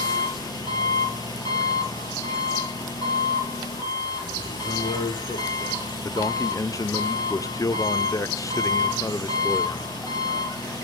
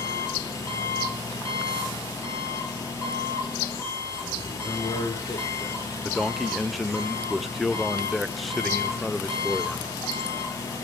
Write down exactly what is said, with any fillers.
The donkey engineman was killed on deck sitting in front of his boiler.